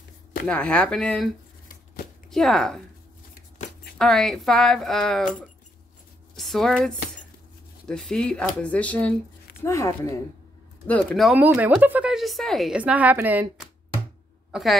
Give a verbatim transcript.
not happening. Yeah. All right, Five of Swords, defeat, opposition. It's not happening. Look, no movement. What the fuck did I just say? It's not happening. Okay.